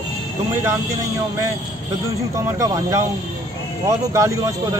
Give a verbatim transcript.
तुम मुझे जानती नहीं हो, मैं प्रद्युम्न सिंह तोमर का भांजा हूँ और वो गाली गलौज को